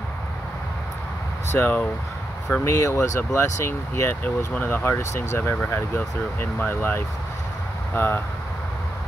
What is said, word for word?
So for me, it was a blessing, yet it was one of the hardest things I've ever had to go through in my life. Uh,